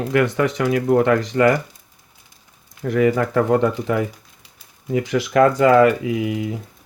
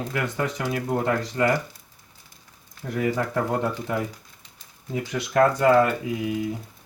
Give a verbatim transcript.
gęstością nie było tak źle, że jednak ta woda tutaj nie przeszkadza i